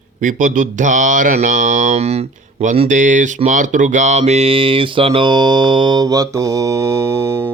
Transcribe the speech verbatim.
విపదుద్ధారణాం వందే స్మార్తృగామి సనోవతు.